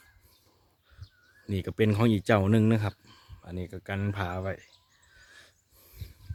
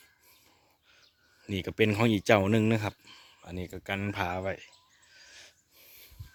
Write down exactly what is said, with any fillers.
นี่ก็เป็นของอีกเจ้าหนึ่งนะครับอันนี้ก็กันผาไว้